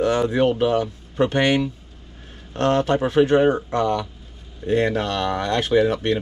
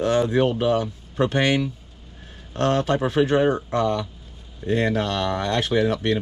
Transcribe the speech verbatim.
uh, the old uh, propane uh, type of refrigerator, uh, and uh, actually ended up being a